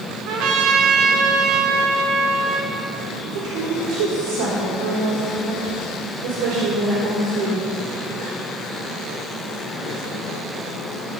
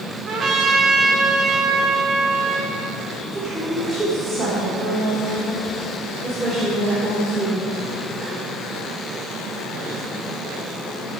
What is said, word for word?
Especially when that one's